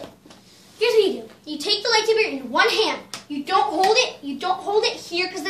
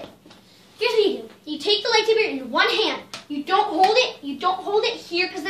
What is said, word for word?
Here's what you do. You take the lightsaber in one hand. You don't hold it. You don't hold it here because